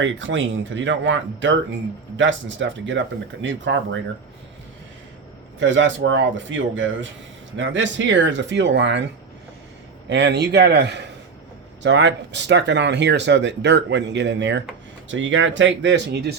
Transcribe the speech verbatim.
very clean, because you don't want dirt and dust and stuff to get up in the new carburetor, because that's where all the fuel goes. Now this here is a fuel line, and you gotta, so I stuck it on here so that dirt wouldn't get in there. So you gotta take this and you just